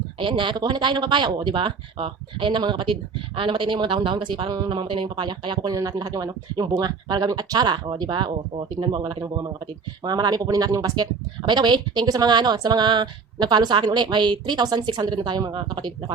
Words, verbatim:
Ayan na, kukuha na tayo ng papaya. O, di ba? O, ayan na mga kapatid. Ah, namatay na yung mga dahon-dahon kasi parang namamatay na yung papaya. Kaya kukunin na natin lahat yung ano, yung bunga para gawing atsara. O, di ba? O, o, tignan mo ang laki ng bunga mga kapatid. Mga marami pupunin natin yung basket. Ah, by the way, thank you sa mga ano, sa mga nag-follow sa akin uli. May three thousand six hundred na tayo mga kapatid.